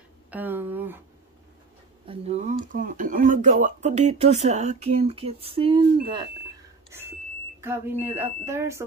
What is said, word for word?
uh, ano, kung anong magawa ko dito sa akin kitchen, that cabinet up there. So